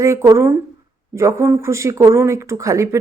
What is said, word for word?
করুন, যখন খুশি করুন, একটু খালি পেটে